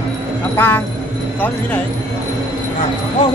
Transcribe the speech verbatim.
ลำปางซ้อมอยู่ที่ไหน